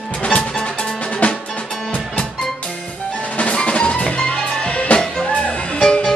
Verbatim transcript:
(no speech)